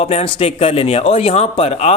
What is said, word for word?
अपने स्टेक कर लेनी है। और यहाँ पर